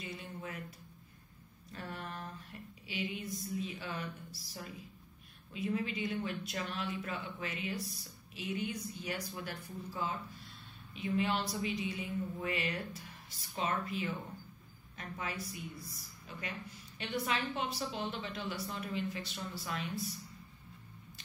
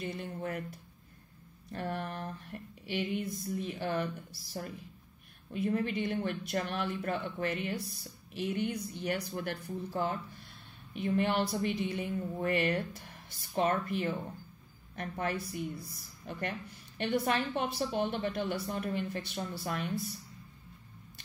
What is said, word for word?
dealing with uh, Aries, uh, sorry, you may be dealing with Gemini, Libra, Aquarius, Aries, yes, with that Fool card. You may also be dealing with Scorpio and Pisces, okay? If the sign pops up, all the better. Let's not even fix on the signs.